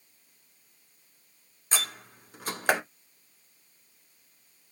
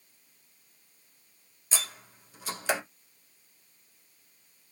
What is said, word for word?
(no speech)